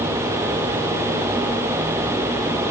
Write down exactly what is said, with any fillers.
(no speech)